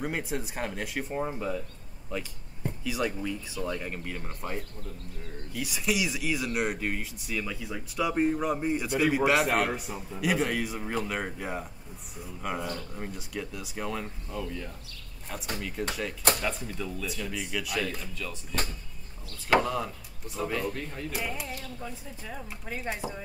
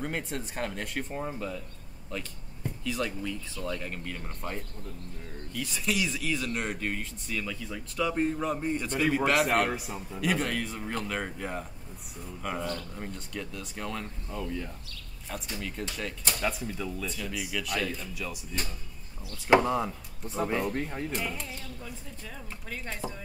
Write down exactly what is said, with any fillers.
Roommate said it's kind of an issue for him, but like he's like weak, so like I can beat him in a fight. What a nerd. He's he's he's a nerd, dude. You should see him. Like he's like, stop eating raw meat. It's but gonna he be works bad out for you. Or something. He's, he's a real nerd. Yeah. That's so dumb. All right, let me just get this going. Oh yeah. That's gonna be a good shake. That's gonna be delicious. It's gonna be a good shake. I am jealous of you. Oh, what's going on? What's Obi? up, Obi? How you doing? Hey, I'm going to the gym. What are you guys doing?